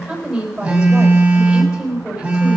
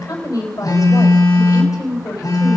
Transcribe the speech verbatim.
accompanied by his wife in eighteen thirty-two.